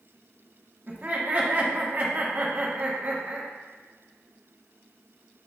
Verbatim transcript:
(no speech)